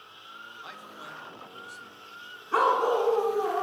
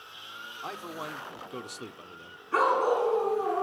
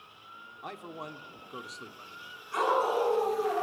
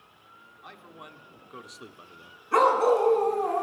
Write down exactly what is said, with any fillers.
I, for one, go to sleep on it.